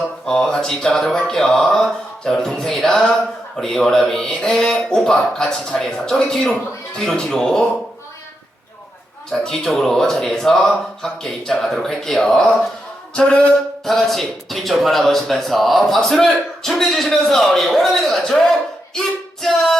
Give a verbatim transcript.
어, 같이 입장하도록 할게요. 자, 우리 동생이랑 우리 워라빈의 오빠 같이 자리에서 저기 뒤로 뒤로 뒤로 자 뒤쪽으로 자리에서 함께 입장하도록 할게요. 자, 우리는 다 같이 뒤쪽 바라보시면서 박수를 준비해 주시면서 우리 워라빈의 가족 입장.